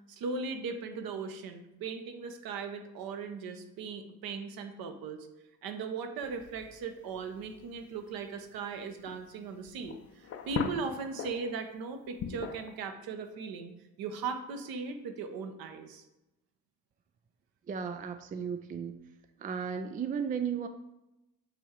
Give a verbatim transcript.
slowly dip into the ocean, painting the sky with oranges, pi- pinks, and purples. And the water reflects it all, making it look like a sky is dancing on the sea. People often say that no picture can capture the feeling, you have to see it with your own eyes. Yeah, absolutely. And even when you